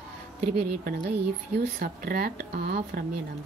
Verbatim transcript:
திருப்பி ரீட் பண்ணுங்கள். If you subtract ah from A number,